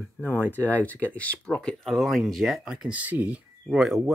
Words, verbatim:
No idea how to get this sprocket aligned yet. I can see right away